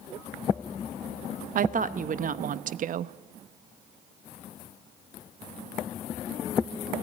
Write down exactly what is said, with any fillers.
I thought you would not want to go.